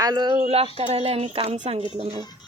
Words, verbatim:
आलो व्लॉग करायला आणि काम सांगितलं मला.